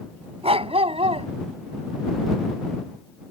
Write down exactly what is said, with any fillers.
(no speech)